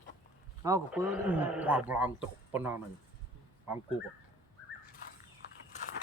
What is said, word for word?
Aku kau ni, wah belang tu pernah ni, angku.